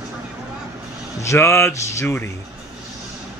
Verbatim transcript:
Judge Judy.